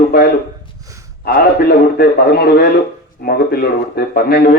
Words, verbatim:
రూపాయలు, ఆడపిల్ల పుడితే పదమూడు వేలు, మగపిల్లడు పుడితే పన్నెండు వేలు.